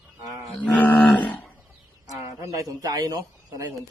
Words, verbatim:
อ่าทีนี้อ่าท่านใดสนใจเนาะท่านใดสนใจ